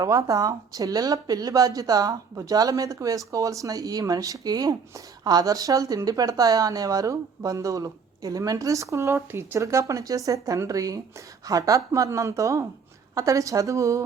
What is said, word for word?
తర్వాత చెల్లెళ్ళ పెళ్లి బాధ్యత భుజాల మీదకు వేసుకోవాల్సిన ఈ మనిషికి ఆదర్శాలు తిండి పెడతాయా అనేవారు బంధువులు. ఎలిమెంటరీ స్కూల్లో టీచర్గా పనిచేసే తండ్రి హఠాత్ మరణంతో అతడి చదువు